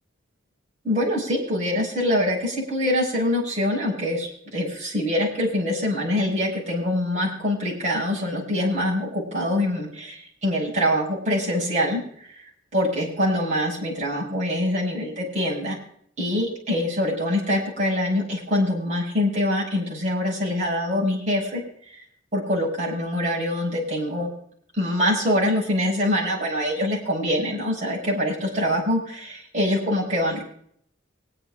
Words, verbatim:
Bueno, sí, pudiera ser, la verdad que sí pudiera ser una opción, aunque es- eh, si vieras que el fin de semana es el día que tengo más complicado, son los días más ocupados en, en el trabajo presencial, porque es cuando más mi trabajo es a nivel de tienda y eh, sobre todo en esta época del año es cuando más gente va, entonces ahora se les ha dado a mi jefe por colocarme un horario donde tengo más horas los fines de semana. Bueno, a ellos les conviene, ¿no? Sabes que para estos trabajos ellos como que van